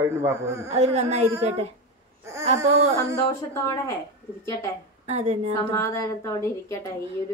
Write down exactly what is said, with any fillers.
അവര് നന്നായിരിക്കട്ടെ. അപ്പോ സന്തോഷത്തോടെ ഇരിക്കട്ടെ, സമാധാനത്തോടെ ഇരിക്കട്ടെ. ഈ ഒരു